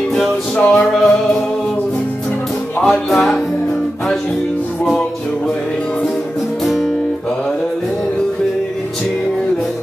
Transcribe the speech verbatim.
No sorrow, I laughed as you walked away.